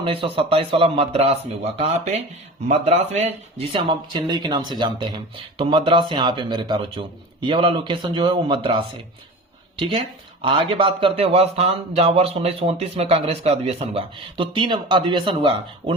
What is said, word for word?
उन्नीस सौ सत्ताईस वाला मद्रास में हुआ। कहां पे? मद्रास में, जिसे हम चेन्नई के नाम से जानते हैं। तो मद्रास यहाँ पे मेरे प्यारे बच्चों, ये वाला लोकेशन जो है वो मद्रास है। ठीक है, आगे बात करते हैं वह स्थान जहां वर्ष उन्नीस सौ उनतीस में कांग्रेस का अधिवेशन हुआ। तो तीन अधिवेशन हुआ।